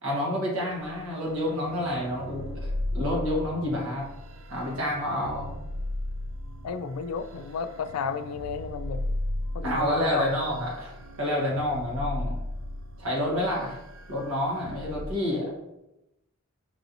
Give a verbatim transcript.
เอาน้องก็ไปจ้างมารถยกน้องเท่าไหร่น้องรถยกน้องกี่บาทหาไปจ้างเขาเอาไอ้ผมไม่ยกผมว่าราคาไม่นี้เลยมันแบบเอาก็แล้วแต่น้องอ่ะก็แล้วแต่น้องอ่ะน้องใช้รถไหมล่ะรถน้องอ่ะไม่ใช่รถพี่อ่ะ